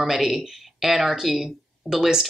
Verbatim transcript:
Normandy, anarchy, the list